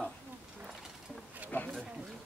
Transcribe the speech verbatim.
啊